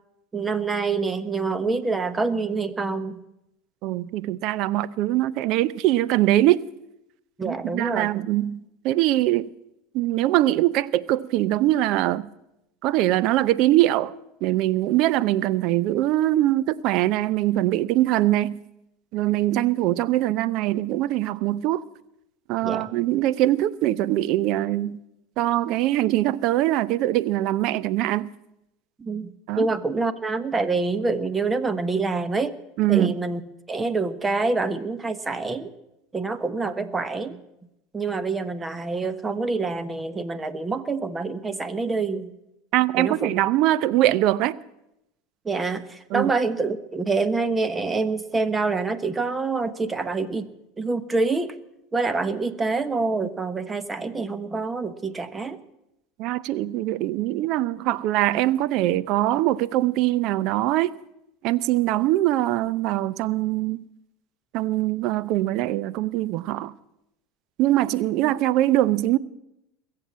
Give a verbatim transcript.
năm nay nè, nhưng mà không biết là có duyên hay không. Ừ, thì thực ra là mọi thứ nó sẽ đến khi nó cần đến ấy. Dạ đúng rồi. Là, thế thì nếu mà nghĩ một cách tích cực thì giống như là có thể là nó là cái tín hiệu để mình cũng biết là mình cần phải giữ sức khỏe này, mình chuẩn bị tinh thần này, rồi mình tranh thủ trong cái thời gian này thì cũng có thể học một chút uh, dạ. những cái kiến thức để chuẩn bị uh, cho cái hành trình sắp tới là cái dự định là làm mẹ chẳng hạn. Ừ. Nhưng mà cũng lo lắm, tại vì ví dụ như nếu mà mình đi làm ấy ừ. thì mình sẽ được cái bảo hiểm thai sản thì nó cũng là cái khoản, nhưng mà bây giờ mình lại không có đi làm nè thì mình lại bị mất cái phần bảo hiểm thai sản đấy đi. À, em có thể đóng tự nguyện được đấy. Dạ, đóng ừ. bảo hiểm tự nguyện thì em hay nghe em xem đâu là nó chỉ có chi trả bảo hiểm y, hưu trí với lại bảo hiểm y tế thôi, còn về thai sản thì không có được chi trả. À, chị nghĩ rằng hoặc là em có thể có một cái công ty nào đó ấy, em xin đóng uh, vào trong trong uh, cùng với lại công ty của họ. Nhưng mà chị nghĩ là theo cái đường chính